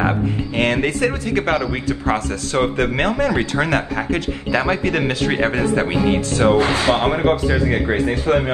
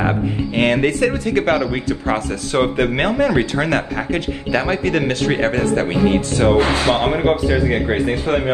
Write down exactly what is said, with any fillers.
have, and they said it would take about a week to process. So if the mailman returned that package, that might be the mystery evidence that we need. So well, I'm gonna go upstairs and get Grace. Thanks for letting me know